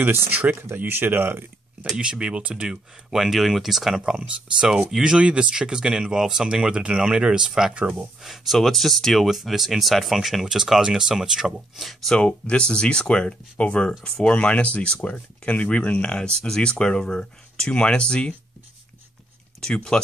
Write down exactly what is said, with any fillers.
this trick that you should uh, that you should be able to do when dealing with these kind of problems. So usually this trick is going to involve something where the denominator is factorable. So let's just deal with this inside function which is causing us so much trouble. So this z squared over four minus z squared can be rewritten as z squared over two minus z, two plus